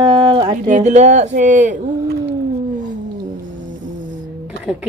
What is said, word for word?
Ada delok sih. Uh.